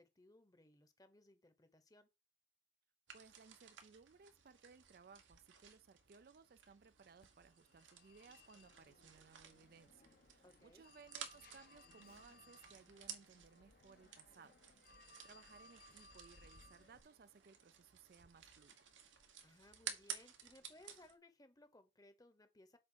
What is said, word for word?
incertidumbre y los cambios de interpretación? Pues la incertidumbre es parte del trabajo, así que los arqueólogos están preparados para ajustar sus ideas cuando aparece una nueva evidencia. Ok. Muchos ven estos cambios como avances que ayudan a entender mejor el pasado. Trabajar en equipo y revisar datos hace que el proceso sea más fluido. Ajá, muy bien. ¿Y me puedes dar un ejemplo concreto de una pieza